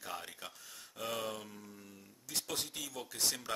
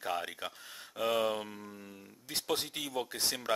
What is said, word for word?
carica. Um, dispositivo che sembra